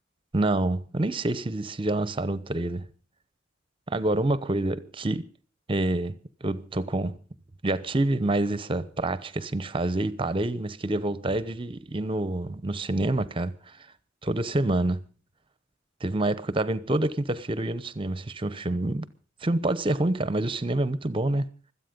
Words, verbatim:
Não, eu nem sei se, se já lançaram o trailer. Agora, uma coisa que é, eu tô com. Já tive mais essa prática assim de fazer e parei, mas queria voltar é de ir no, no cinema, cara, toda semana. Teve uma época que eu tava indo toda quinta-feira, eu ia no cinema assistir um filme. Filme pode ser ruim, cara, mas o cinema é muito bom, né?